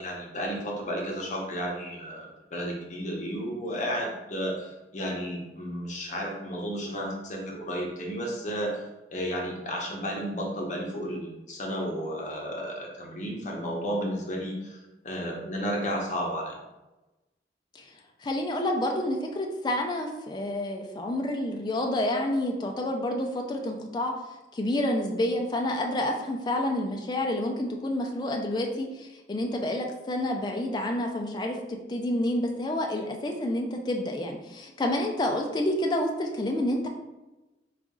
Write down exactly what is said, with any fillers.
يعني بقى لي فترة بقى لي كذا شهر يعني آه، في البلد الجديدة دي، وقاعد آه، يعني مش عارف ما أظنش إن أنا هاسافر قريب تاني، بس آآ يعني عشان بقى لي مبطّل بقى لي فوق السنة وتمرين، فالموضوع بالنسبة لي آآ إن أنا أرجع صعب عليّا. خلّيني أقول لك برضه إن فكرة سَنة في في عُمر الرياضة يعني تعتبر برضه فترة انقطاع كبيرة نسبيًا، فأنا قادرة أفهم فعلًا المشاعر اللي ممكن تكون مخلوقة دلوقتي، إن أنت بقى لك سَنة بعيد عنها، فمش عارف تبتدي منين، بس هو الأساس إن أنت تبدأ يعني. كمان أنت قُلت لي كده وسط الكلام إن أنت